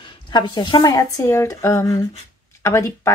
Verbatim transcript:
Habe ich ja schon mal erzählt. Ähm, aber die